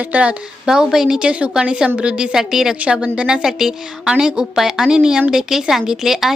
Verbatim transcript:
महाराष्ट्रात भाऊ बहिणीच्या सुख आणि समृद्धीसाठी रक्षाबंधनासाठी अनेक उपाय आणि नियम देखील सांगितले आहेत।